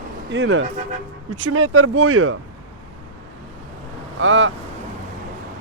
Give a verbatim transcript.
Eni uch metr bo'yi.